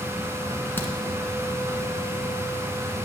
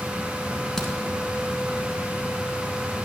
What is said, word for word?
(no speech)